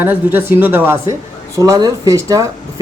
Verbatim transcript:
Minus দুইটা চিহ্ন দেওয়া আছে। সোলারের ফেজটা